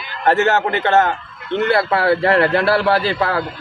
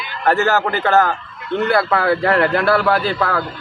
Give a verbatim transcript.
అది కాకుండా ఇక్కడ ఇల్లు జెండాలు బాజీ